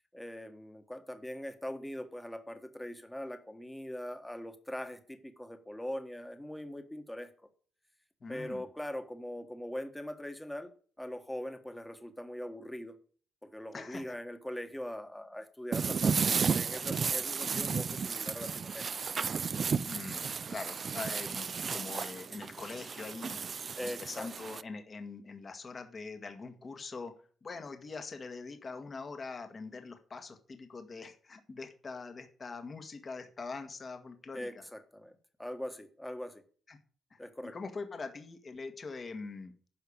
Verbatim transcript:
em, cua- también está unido pues a la parte tradicional, a la comida, a los trajes típicos de Polonia, es muy, muy pintoresco. Pero Mm, claro, como, como buen tema tradicional, a los jóvenes pues les resulta muy aburrido, porque los obligan en el colegio a, a- a estudiar esa parte. En ese, en ese sentido, un poco similar a Latinoamérica. mm, claro, está en- como eh, en el colegio ahí, empezando Exacto, en, en- en las horas de, de algún curso. Bueno, hoy día se le dedica una hora a aprender los pasos típicos de, de esta, de esta música, de esta danza folclórica. exactamente. Algo así, algo así. Es ¿Y cómo correcto. fue para ti el hecho de, mm,